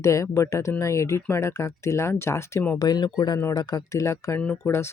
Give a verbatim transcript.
ಇದೆ ಬಟ್ ಅದನ್ನು ಎಡಿಟ್ ಮಾಡೋಕ್ಕಾಗ್ತಿಲ್ಲ. ಜಾಸ್ತಿ ಮೊಬೈಲ್ನು ಕೂಡ ನೋಡೋಕ್ಕಾಗ್ತಿಲ್ಲ, ಕಣ್ಣು ಕೂಡ